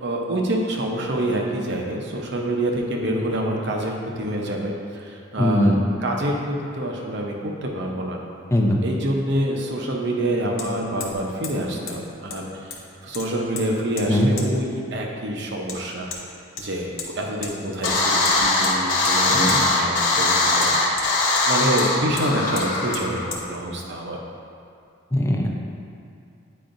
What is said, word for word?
আ ওই যে সমস্যা ওই একই জায়গায়। সোশ্যাল মিডিয়া থেকে বের হলে আমার কাজের ক্ষতি হয়ে যাবে। আর হুম। কাজের ক্ষতি তো আসলে আমি করতে পারব না। একদম। এইজন্যে সোশ্যাল মিডিয়ায় আবার বারবার ফিরে আসতে হয়। আর সোশ্যাল মিডিয়ায় ফিরে হ্যাঁ। আসলে ওই একই সমস্যা যে এতদিন কোথায় ছিলি, কি করলি, কোনো হুম। খোঁজ নাই, খবর নাই। মানে বিশাল একটা বিপর্যয়ের মতো অবস্থা আমার। হ্যাঁ।